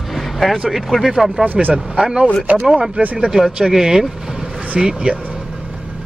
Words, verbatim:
and so it could be from transmission. I'm now uh, now I'm pressing the clutch again. See, yes,